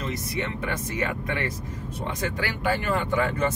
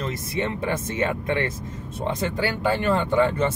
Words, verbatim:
y siempre hacía tres. So, hace treinta años atrás yo